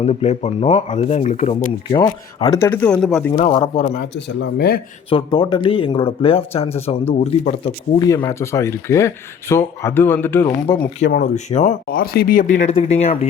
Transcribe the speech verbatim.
வந்து ப்ளே பண்ணோம். அதுதான் எங்களுக்கு ரொம்ப முக்கியம். அடுத்தடுத்து வந்து பார்த்திங்கன்னா வரப்போகிற மேட்சஸ் எல்லாமே ஸோ டோட்டலி எங்களோட ப்ளே ஆஃப் சான்சஸை வந்து உறுதிப்படுத்தக்கூடிய மேட்சஸாக இருக்குது. ஸோ அது வந்துட்டு ரொம்ப முக்கியமான ஒரு விஷயம். ஆர்சிபி அப்படின்னு எடுத்துக்கிட்டிங்க அப்படி